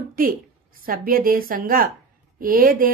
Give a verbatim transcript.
పూర్తి సభ్య దేశంగా ఏ